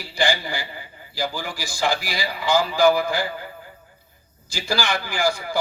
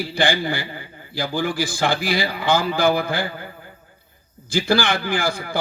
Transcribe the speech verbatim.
time में या बोलो कि शादी है, आम दावत है, जितना आदमी आ सकता